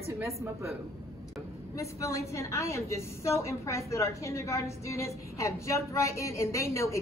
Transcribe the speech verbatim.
to Miss Mabu. Miss Fillington, I am just so impressed that our kindergarten students have jumped right in and they know